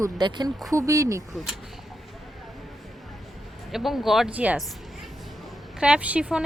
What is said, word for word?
দেখেন খুবই নিখুঁত এবং গর্জিয়াস ক্র্যাপ শিফন